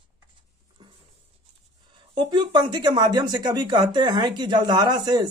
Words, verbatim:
उपयुक्त पंक्ति के माध्यम से कवि कहते हैं कि जलधारा से